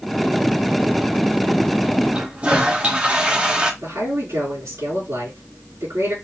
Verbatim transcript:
The higher we go in the scale of life, the greater